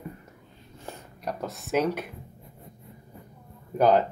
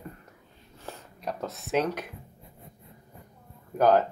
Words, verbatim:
Got the sink. Got